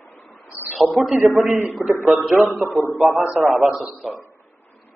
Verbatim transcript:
सबुठी जेपरी गोटे प्रज्वलंत पूर्वाभासर आवास स्थल